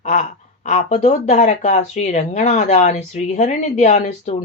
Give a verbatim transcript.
ఆ ఆపదోద్ధారక శ్రీ రంగనాథ అని శ్రీహరిని ధ్యానిస్తూ